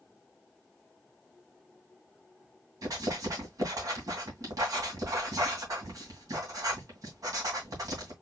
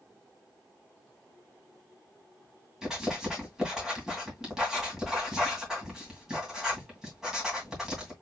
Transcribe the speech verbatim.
(no speech)